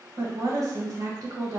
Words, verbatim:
But what a syntactical